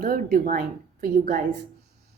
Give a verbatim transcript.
the divine for you guys.